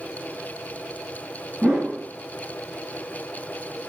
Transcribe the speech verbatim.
(no speech)